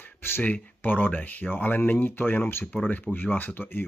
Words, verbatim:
při porodech, jo? Ale není to jenom při porodech, používá se to i